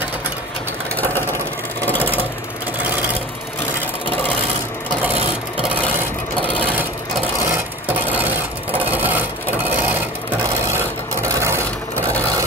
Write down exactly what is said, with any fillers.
(no speech)